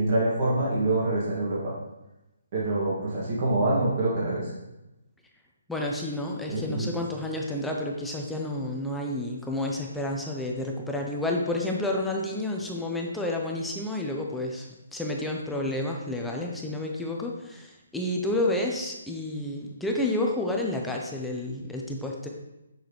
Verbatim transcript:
entrar en forma y luego regresar a Europa. Pero pues así como va, no creo que regrese. Bueno, sí, ¿no? Es que no sé cuántos años tendrá, pero quizás ya no, no hay como esa esperanza de, de recuperar. Igual, por ejemplo, Ronaldinho en su momento era buenísimo y luego pues se metió en problemas legales, si no me equivoco. Y tú lo ves y creo que llegó a jugar en la cárcel el, el tipo este.